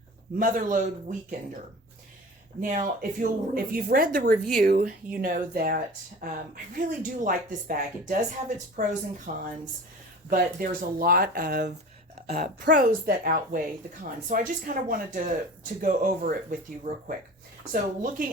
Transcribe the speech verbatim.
Motherlode Weekender. Now, if you'll, if you've read the review, you know that um, I really do like this bag. It does have its pros and cons, but there's a lot of uh, pros that outweigh the cons. So I just kind of wanted to, to go over it with you real quick. So looking